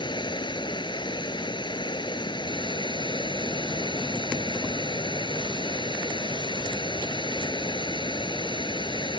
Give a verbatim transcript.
(no speech)